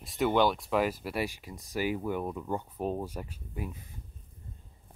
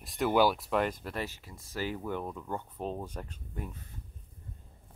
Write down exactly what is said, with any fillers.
It's still well exposed, but as you can see, where all the rock fall has actually been